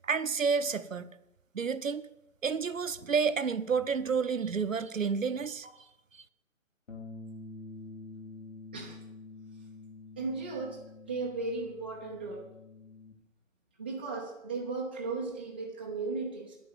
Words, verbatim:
and saves effort. Do you think N G Os play an important role in river cleanliness? N G Os play a very important role because they work closely with communities